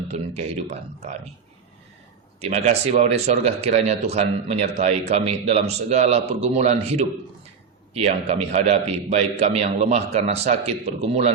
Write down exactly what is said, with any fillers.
menuntun kehidupan kami. Terima kasih Bapa di sorga, kiranya Tuhan menyertai kami dalam segala pergumulan hidup yang kami hadapi, baik kami yang lemah karena sakit, pergumulan